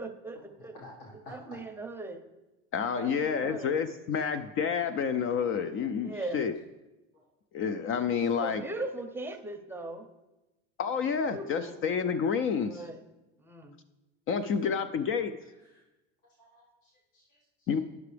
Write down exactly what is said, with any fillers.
Definitely in the hood. Oh uh, yeah, it's it's smack dab in the hood. You, you yeah. shit. It, I mean, like beautiful campus though. Oh yeah, just stay in the greens. Mm. Once you get out the gates, you.